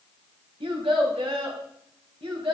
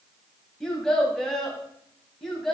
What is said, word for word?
You go, girl. You go.